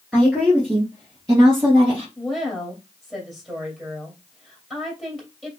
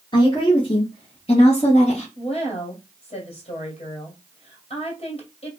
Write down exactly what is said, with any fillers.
I agree with you, and also that it... Well, said the Story Girl, I think it